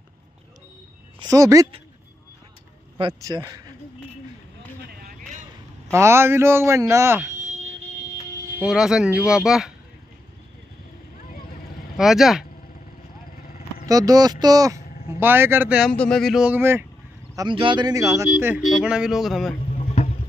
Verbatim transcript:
शोभित, अच्छा हाँ भी लोग बनना। पूरा संजू बाबा आजा। तो दोस्तों बाय करते हैं हम तुम्हें भी लोग में, हम ज़्यादा नहीं दिखा सकते अपना भी लोग हमें।